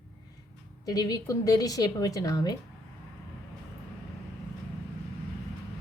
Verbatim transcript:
ਜਿਹੜੀ ਵੀ ਕੁੰਦੇ ਦੀ ਸ਼ੇਪ ਵਿੱਚ ਨਾ ਆਵੇ।